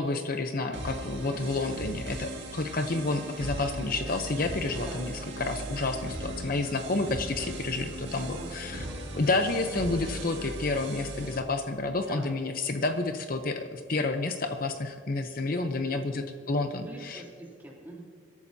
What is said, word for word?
В истории знаю, как вот в Лондоне, это хоть каким бы он безопасным не считался, я пережила там несколько раз ужасную ситуацию. Мои знакомые почти все пережили, кто там был. Даже если он будет в топе первого места безопасных городов, он для меня всегда будет в топе в первое место опасных мест Земли, он для меня будет Лондон.